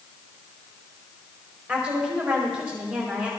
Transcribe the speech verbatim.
After looking around the kitchen again, I